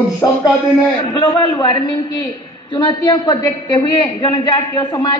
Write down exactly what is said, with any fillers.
सबका दिन है। ग्लोबल वार्मिंग की चुनौतियों को देखते हुए जनजातीय समाज